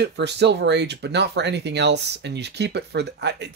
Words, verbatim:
it for Silver Age, but not for anything else, and you keep it for the... I,